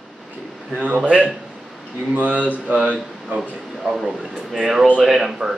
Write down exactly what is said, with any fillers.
Roll the hit. You must, uh, okay, I'll roll the hit. Yeah, roll the hit him first.